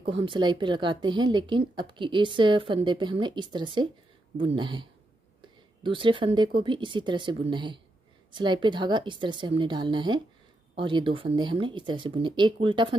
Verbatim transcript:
को हम सिलाई पे लगाते हैं, लेकिन अब की इस फंदे पे हमने इस तरह से बुनना है। दूसरे फंदे को भी इसी तरह से बुनना है। सिलाई पे धागा इस तरह से हमने डालना है और ये दो फंदे हमने इस तरह से बुने। एक उल्टा फंदा